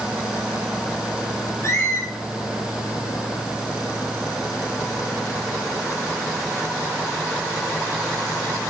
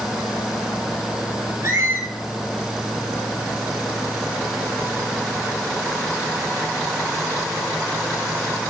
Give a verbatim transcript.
(no speech)